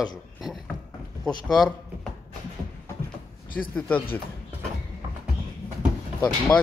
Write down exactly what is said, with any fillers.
Кошкар, чистий таджик. Так,